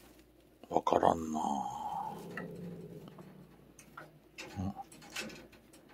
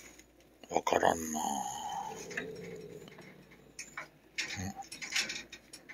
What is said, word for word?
わからんなぁ。